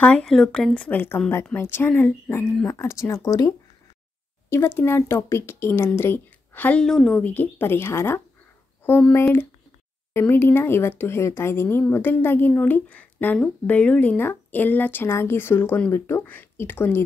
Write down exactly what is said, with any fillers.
Hi hello friends, welcome back my channel. ನಾನು ನಿಮ್ಮ ಅರ್ಚನಾ ಕೋರಿ. ಇವತ್ತಿನ ಟಾಪಿಕ್ ಏನಂದರೆ ಹಲ್ಲು ನೋವಿಗೆ ಪರಿಹಾರ, ಹೋಮ್ ಮೇಡ್ ರೆಮಿಡಿನ ಇವತ್ತು ಹೇಳ್ತಾ ಇದ್ದೀನಿ. ಮೊದಲದಾಗಿ ನೋಡಿ, ನಾನು ಬೆಳ್ಳುಳ್ಳಿನ ಎಲ್ಲ ಚೆನ್ನಾಗಿ ಸುಲ್ಕೊಂಡ್ಬಿಟ್ಟು ಇಟ್ಕೊಂಡಿದ್ದೀನಿ.